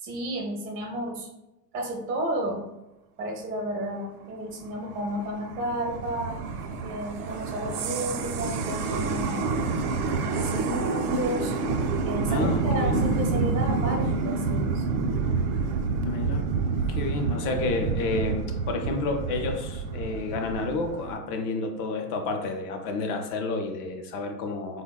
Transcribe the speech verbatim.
Sí, enseñamos casi todo, parece la verdad. Enseñamos cómo montar una carpa, eh, cómo usar el tiempo, sabemos que la especialidad varios vecinos. Qué bien, o sea que, eh, por ejemplo, ellos eh, ganan algo aprendiendo todo esto, aparte de aprender a hacerlo y de saber cómo